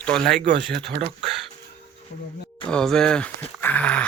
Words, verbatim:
તો લાગ્યો છે થોડોક. તો હવે આ